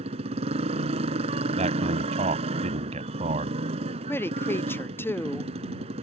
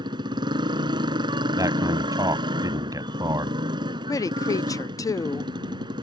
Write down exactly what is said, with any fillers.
That kind of talk didn't get far. Pretty creature, too.